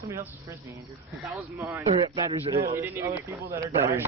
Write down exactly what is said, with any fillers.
Somebody else's frisbee, Andrew. That was mine. Batteries are yeah, you didn't even get people that are driving.